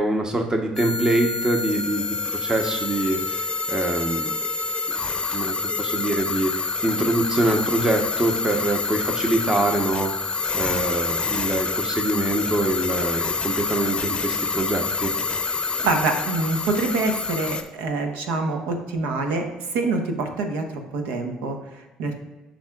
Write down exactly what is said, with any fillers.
una sorta di template di, di, di processo di, ehm, come posso dire, di, di introduzione al progetto per poi facilitare, no, eh, il, il conseguimento e il, il completamento di questi progetti. Guarda, potrebbe essere eh, diciamo ottimale se non ti porta via troppo tempo.